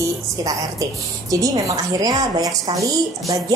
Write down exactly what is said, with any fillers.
sekitar R T. Jadi memang akhirnya banyak sekali bagian